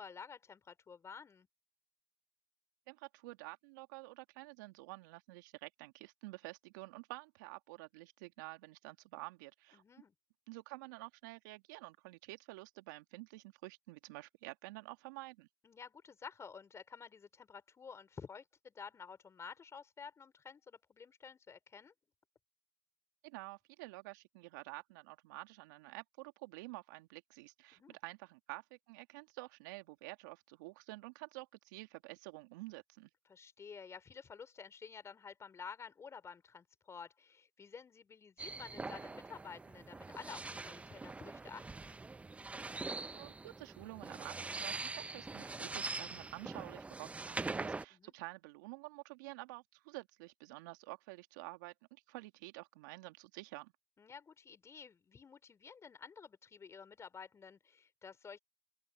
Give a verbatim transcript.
Lagertemperatur warnen? Temperatur, Datenlogger oder kleine Sensoren lassen sich direkt an Kisten befestigen und warnen per Ab- oder Lichtsignal, wenn es dann zu warm wird. Mhm. So kann man dann auch schnell reagieren und Qualitätsverluste bei empfindlichen Früchten wie zum Beispiel Erdbeeren dann auch vermeiden. Ja, gute Sache. Und äh, kann man diese Temperatur- und Feuchtedaten auch automatisch auswerten, um Trends oder Problemstellen zu erkennen? Genau, viele Logger schicken ihre Daten dann automatisch an eine App, wo du Probleme auf einen Blick siehst. Mhm. Mit einfachen Grafiken erkennst du auch schnell, wo Werte oft zu hoch sind und kannst auch gezielt Verbesserungen umsetzen. Verstehe. Ja, viele Verluste entstehen ja dann halt beim Lagern oder beim Transport. Wie sensibilisiert man denn seine Mitarbeitenden, damit alle auf die Qualität der Früchte achten? Kurze Schulungen am Anfang und Checklisten zeigen dann anschaulich, worauf es ankommt. So Mhm. kleine Belohnungen motivieren aber auch zusätzlich, besonders sorgfältig zu arbeiten und die Qualität auch gemeinsam zu sichern. Ja, gute Idee. Wie motivieren denn andere Betriebe ihre Mitarbeitenden, dass solche